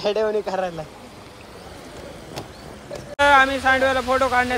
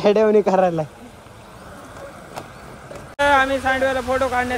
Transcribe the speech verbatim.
करायला आम्ही सांडव्याला फोटो काढण्यासाठी